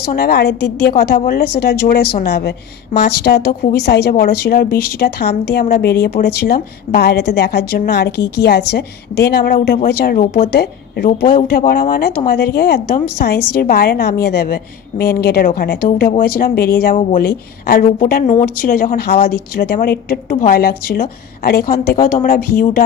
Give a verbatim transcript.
শোনাবে, আরেক দিক দিয়ে কথা বললে সেটা জোরে শোনাবে। মাছটা তো খুবই সাইজে বড় ছিল। আর বৃষ্টিটা থামতে আমরা বেরিয়ে পড়েছিলাম বাইরেতে দেখার জন্য আর কি কি আছে। দেন আমরা উঠে পড়েছিলাম রোপোতে। রোপোয়ে উঠে পড়া মানে তোমাদেরকে একদম সায়েন্স সিটির বাইরে নামিয়ে দেবে মেন গেটের ওখানে। তো উঠে পড়েছিলাম বেরিয়ে যাব বলেই। আর রোপোটা নড়ছিল যখন হাওয়া দিচ্ছিলো, তো আমার একটু একটু ভয় লাগছিল। আর এখান থেকেও তোমরা ভিউটা